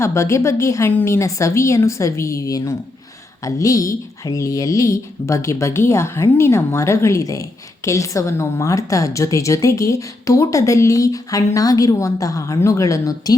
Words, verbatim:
ಬಗೆ ಬಗೆ ಹಣ್ಣಿನ ಸವಿಯನು ಸವಿಯುವೆನು. ಅಲ್ಲಿ ಹಳ್ಳಿಯಲ್ಲಿ ಬಗೆ ಬಗೆಯ ಹಣ್ಣಿನ ಮರಗಳಿದೆ. ಕೆಲಸವನ್ನು ಮಾಡ್ತಾ ಜೊತೆ ಜೊತೆಗೆ ತೋಟದಲ್ಲಿ ಹಣ್ಣಾಗಿರುವಂತಹ ಹಣ್ಣುಗಳನ್ನು ತಿಂದು